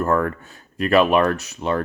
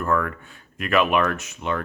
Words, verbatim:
hard. If you got large, large